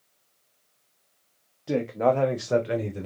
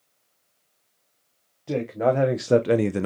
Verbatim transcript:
Dick, not having slept any of the